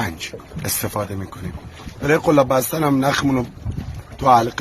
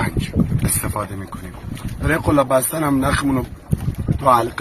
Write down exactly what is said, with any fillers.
استفاده میکنیم. برای قلاب بستن هم نخمون رو تو حلقه